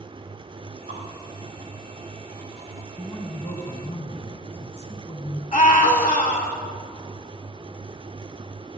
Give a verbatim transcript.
Ah!